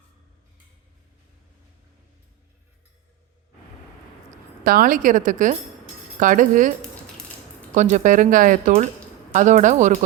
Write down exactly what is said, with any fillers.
தாளிக்கிறதுக்கு கடுகு, கொஞ்சம் பெருங்காயத்தூள், அதோட ஒரு